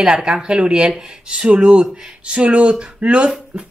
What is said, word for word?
el arcángel Uriel, su luz, su luz, luz